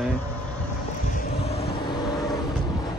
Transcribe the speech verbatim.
है।